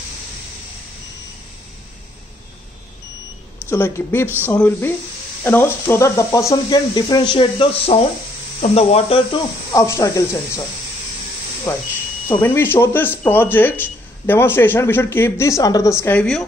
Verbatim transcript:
So like beep sound will be announced so that the person can differentiate the sound from the water to obstacle sensor. Right. So when we show this project demonstration, we should keep this under the sky view